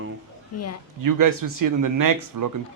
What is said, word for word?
Yeah. You guys will see it in the next vlog.